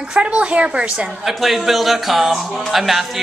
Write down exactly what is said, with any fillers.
Incredible hair person. I played Bill dot com. I'm Matthew.